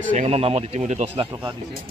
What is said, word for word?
চেঙনৰ নামত ইতিমধ্যে দহ লাখ টকা দিছে।